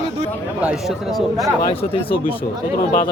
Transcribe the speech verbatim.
বাইশশো থেকে চব্বিশশো বাইশশো থেকে চব্বিশশো কত বাজার